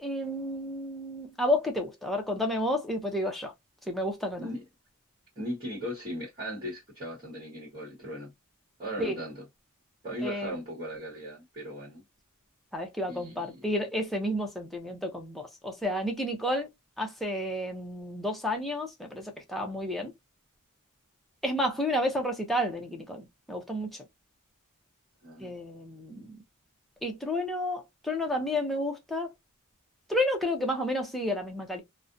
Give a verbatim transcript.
Em, ¿a vos qué te gusta? A ver, contame vos y después te digo yo, si me gustan o no. Ni- Nicky Nicole, sí, me, antes escuchaba bastante Nicky Nicole y Trueno. Ahora no Sí, tanto. Para mí bajaron eh, un poco la calidad, pero bueno. sabés que iba a Y compartir ese mismo sentimiento con vos. O sea, Nicki Nicole hace mm, dos años me parece que estaba muy bien. Es más, fui una vez a un recital de Nicki Nicole, me gustó mucho. ah, Eh, y Trueno, Trueno también me gusta. Trueno creo que más o menos sigue la misma calidad.